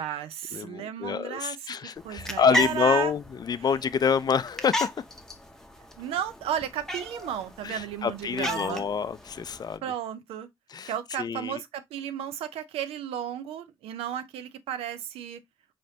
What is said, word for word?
Lemongrass, Lemongrass, que coisa Ah, era. limão limão de grama. Não, olha, capim-limão, tá vendo, limão de Capim-limão, grama. ó, você sabe. Pronto, que é o ca Sim. famoso capim-limão, só que aquele longo e não aquele que parece